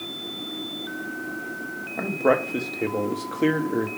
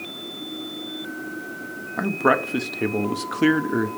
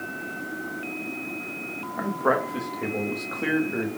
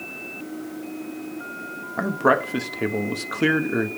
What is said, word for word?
Our breakfast table was cleared or